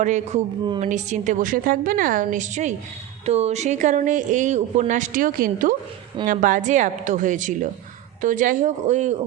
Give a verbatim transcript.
পরে খুব নিশ্চিন্তে বসে থাকবে না নিশ্চয়ই। তো সেই কারণে এই উপন্যাসটিও কিন্তু বাজেয়াপ্ত হয়েছিল। তো যাই হোক, ওই